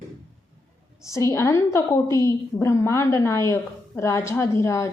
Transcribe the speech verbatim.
श्री अनंत कोटी ब्रह्मांड नायक राजाधिराज